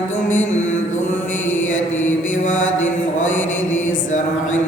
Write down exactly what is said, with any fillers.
من ذريتي بواد غير ذي زرع